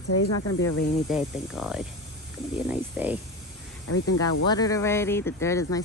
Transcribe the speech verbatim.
Today's not gonna be a rainy day, thank God. It's gonna be a nice day. Everything got watered already. The dirt is nice